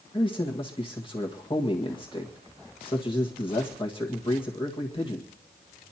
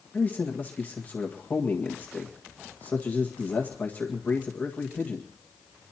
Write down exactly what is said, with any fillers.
Harry said it must be some sort of homing instinct, such as is possessed by certain breeds of earthly pigeon.